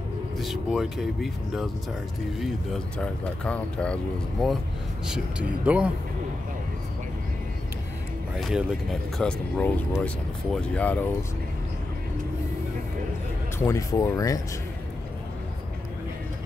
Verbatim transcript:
This your boy K B from Dubs and Tires T V, Dubs and Tires dot com, tires, wheels, and more, shipped to your door. Right here looking at the custom Rolls Royce on the Forgiatos. twenty-four inch.